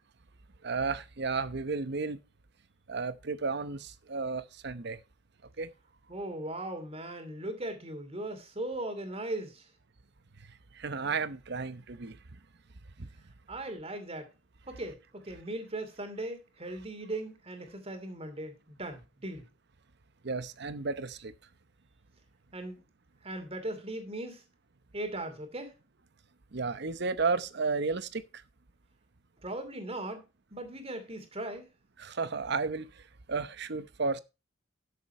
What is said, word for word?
Uh, yeah, we will meal uh, prepare on uh, Sunday. Okay. Oh wow, man, look at you. You are so organized. I am trying to be. I like that. Okay, okay, meal prep Sunday, healthy eating and exercising Monday. Done. Deal. Yes, and better sleep. And and better sleep means eight hours, okay? Yeah, is eight hours uh, realistic? Probably not, but we can at least try. I will uh, shoot for